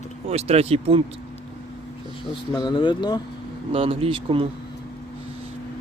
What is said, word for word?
Ось третій пункт. Щось в мене не видно на англійському.